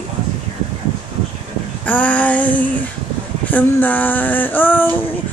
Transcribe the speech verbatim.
I am not, oh